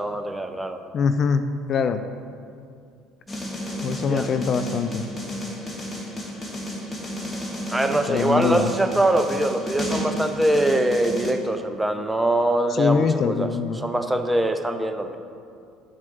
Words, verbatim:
No, te queda claro. Uh-huh, claro. Por eso me renta bastante. A ver, no sé, igual no sé si has probado los vídeos. Los vídeos son bastante directos, en plan, no sí, le damos muchas vueltas. Son bastante, están bien los vídeos.